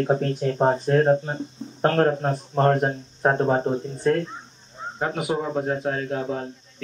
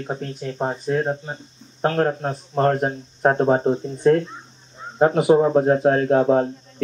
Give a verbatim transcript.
कपिचे पाँच सय, रत्न तंगरत्न महर्जन चाटोबाटो तीन सय, रत्न शोभा बजाचार्य गाबाल